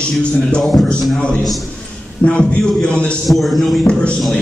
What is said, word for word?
issues and adult personalities. Now, a few of you on this board know me personally.